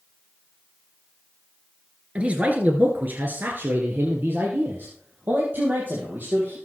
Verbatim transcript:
And he's writing a book which has saturated him with these ideas. Only two nights ago, we stood